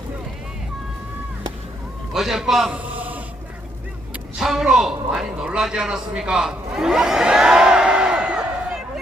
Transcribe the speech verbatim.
어젯밤 참으로 많이 놀라지 않았습니까?